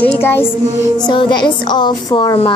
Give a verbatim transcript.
Okay guys, so that is all for my